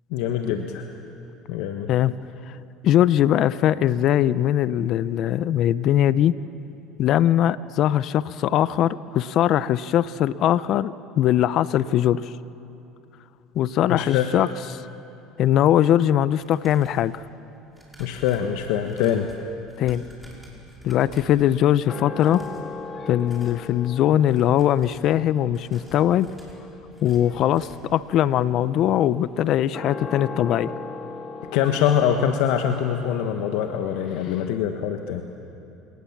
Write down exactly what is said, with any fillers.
جامد جدا. جامد. فاهم؟ جورج بقى فاق ازاي من ال... ال- من الدنيا دي لما ظهر شخص آخر وصرح الشخص الآخر باللي حصل في جورج، وصرح مش فاهم. الشخص إن هو جورج ما عندوش طاقة يعمل حاجة مش فاهم مش فاهم تاني. تاني. دلوقتي فضل جورج فترة في ال... في الزون اللي هو مش فاهم ومش مستوعب، وخلاص اتأقلم على الموضوع وابتدى يعيش حياته تاني الطبيعية. كام شهر او كام سنة عشان تموف اون من الموضوع الاولاني قبل ما تيجي للحوار التاني؟